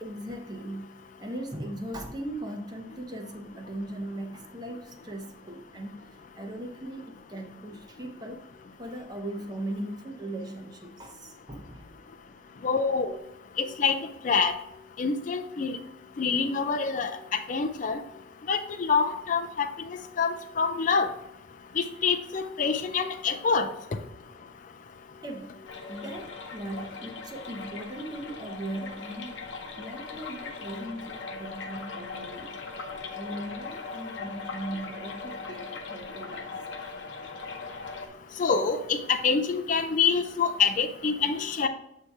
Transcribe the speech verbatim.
Exactly. And it's exhausting, constantly chasing attention makes life stressful, and ironically, it can push people further away from meaningful relationships. Oh, it's like a trap, instant thrill, thrilling our uh, attention, but the long-term happiness comes from love, which takes a patience and effort. Yep, that why it's so important to be aware and plan for the presence of attention carefully. And love and connection never fulfill temporary. So, if attention can be so addictive and shallow,